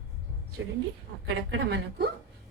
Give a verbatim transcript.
చూడండి అక్కడక్కడ మనకు